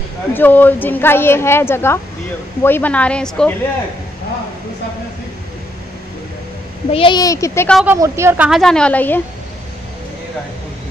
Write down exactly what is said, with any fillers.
जो जिनका ये है जगह वही बना रहे हैं इसको। भैया ये कितने का होगा मूर्ति और कहाँ जाने वाला है ये?